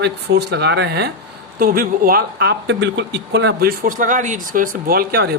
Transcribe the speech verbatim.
एक फोर्स लगा रहे हैं तो वो भी वॉल आप पे बिल्कुल इक्वल अपोजिट फोर्स लगा रही है, जिसकी वजह से बॉल क्या हो रही